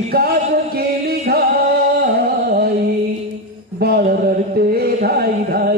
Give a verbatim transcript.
काग केली घाई बाळ रडते धाई धाई.